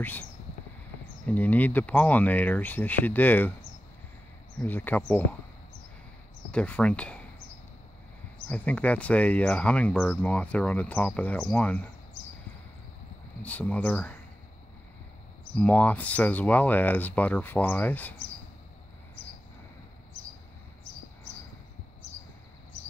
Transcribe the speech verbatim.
And you need the pollinators, yes you do. There's a couple different, I think that's a uh, hummingbird moth there on the top of that one. And some other moths as well as butterflies.